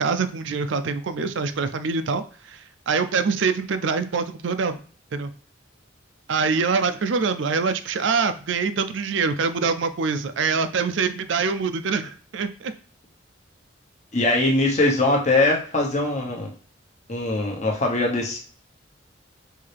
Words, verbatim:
casa com o dinheiro que ela tem no começo, ela escolhe a família e tal. Aí eu pego o save no pendrive e boto no computador dela, entendeu? Aí ela vai ficar jogando. Aí ela, tipo, ah, ganhei tanto de dinheiro, quero mudar alguma coisa. Aí ela pega o save, me dá e eu mudo, entendeu? E aí nisso eles vão até fazer um, um, uma família desse.